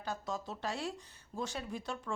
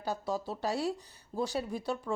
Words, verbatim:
ততটাই গোশের ভিতর